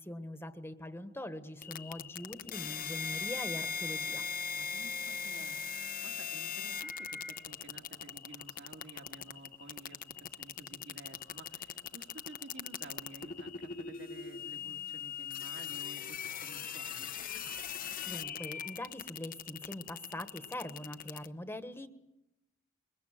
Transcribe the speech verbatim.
usate dai paleontologi sono oggi utili in ingegneria e archeologia. Cosa interessante che tecniche nate per i dinosauri abbiano poi applicazioni così diverse, ma lo studio dei dinosauri aiuta anche a prevedere l'evoluzione di animali o ecosistemi interi? Dunque, i dati sulle estinzioni passate servono a creare modelli